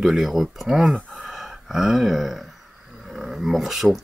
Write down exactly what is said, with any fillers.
de les reprendre, hein, euh, morceau